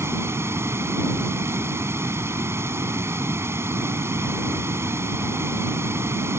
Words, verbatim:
(no speech)